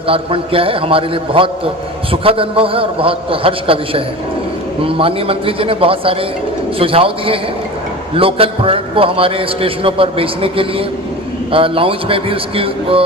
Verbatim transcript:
अर्पण किया है, हमारे लिए बहुत सुखद अनुभव है और बहुत हर्ष का विषय है। माननीय मंत्री जी ने बहुत सारे सुझाव दिए हैं लोकल प्रोडक्ट को हमारे स्टेशनों पर बेचने के लिए, लाउंज में भी उसकी